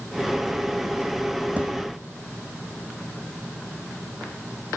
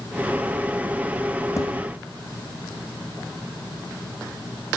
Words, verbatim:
(no speech)